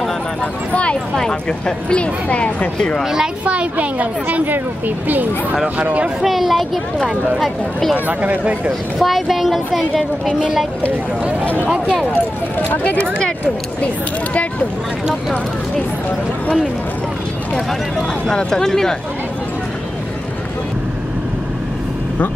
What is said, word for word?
No, no, no. Five, five. I'm good. Please, sir. You are. We like five bangles. Hundred rupees, please. I don't, I don't Your want friend it. Like gift one. No. Okay, please. I'm not gonna take it. Five bangles, hundred rupees. Me like three. Okay. Okay, just tattoo, please. Tattoo. No problem. Please. One minute. Tattoo. Not a tattoo guy.